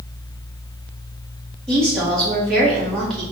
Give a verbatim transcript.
These dolls were very unlucky.